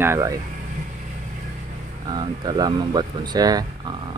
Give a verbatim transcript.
ง่ายvậy. À, ta làm một vật còn xe à,